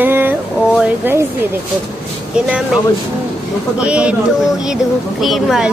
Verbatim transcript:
और गाइस ये देखो ये ना ये तो ये देखो क्रीम वाली